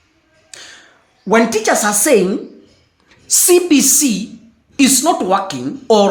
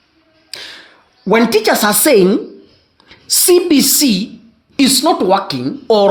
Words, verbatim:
When teachers are saying C B C is not working or